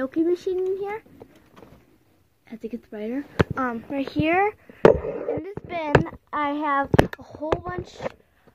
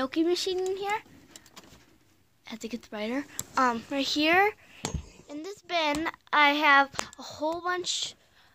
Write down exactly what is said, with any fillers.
Milky machine in here. I think it's brighter. Um, right here in this bin, I have a whole bunch